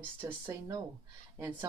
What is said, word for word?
to say no, and some